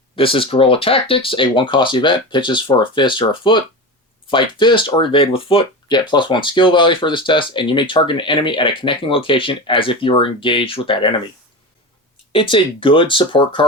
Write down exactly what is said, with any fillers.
This is Guerrilla Tactics, a one-cost event. Pitches for a fist or a foot. Fight fist or evade with foot. Get plus one skill value for this test, and you may target an enemy at a connecting location as if you were engaged with that enemy. It's a good support card.